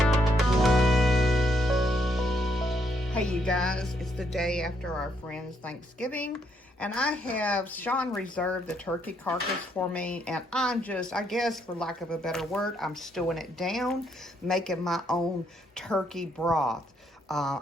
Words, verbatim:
Hey you guys, it's the day after our friend's Thanksgiving, and I have Sean reserved the turkey carcass for me, and I'm just, I guess for lack of a better word, I'm stewing it down, making my own turkey broth. Uh,